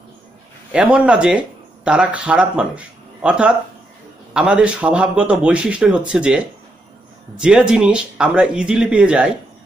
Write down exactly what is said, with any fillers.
এমন না যে তারা খারাপ মানুষ, অর্থাৎ আমাদের স্বভাবগত বৈশিষ্ট্যই হচ্ছে যে যে জিনিস আমরা ইজিলি পেয়ে যাই